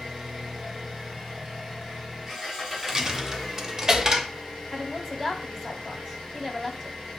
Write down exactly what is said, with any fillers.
And he wanted out of the sidebox. He never left it.